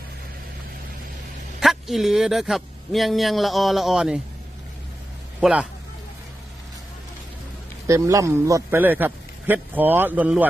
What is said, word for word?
คักอีหลีเด้อครับเนียงเนียงละออละออนี่พวกล่ะเต็มล่ำรถไปเลยครับเพชรพอล้วน